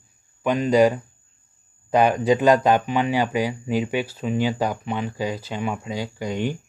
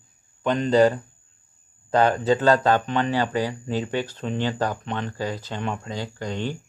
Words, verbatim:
पंदर ता जेटला तापमानने આપણે નિરપેક્ષ શૂન્ય તાપમાન કહે છે એમ આપણે કહી